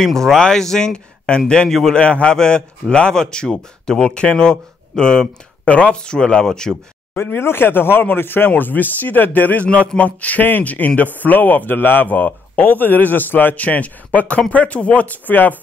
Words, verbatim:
rising, and then you will have a lava tube. The volcano uh, erupts through a lava tube. When we look at the harmonic tremors, we see that there is not much change in the flow of the lava, although there is a slight change. But compared to what we have